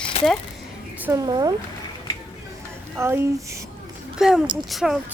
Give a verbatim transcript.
İşte tamam. Ay ben bu çanta